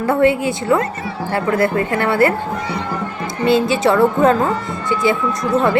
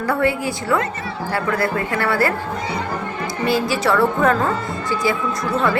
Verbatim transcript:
সন্ধ্যা হয়ে গিয়েছিল। তারপরে দেখো এখানে আমাদের মেন যে চড়ক ঘোরানো সেটি এখন শুরু হবে।